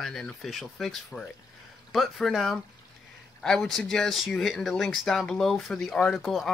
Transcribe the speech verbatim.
find an official fix for it. But for now, I would suggest you hitting the links down below for the article on